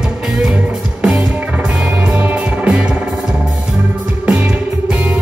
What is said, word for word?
(no speech)